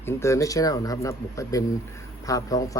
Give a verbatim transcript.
International นะครับนับบอกว่าเป็นภาพท้องฟ้า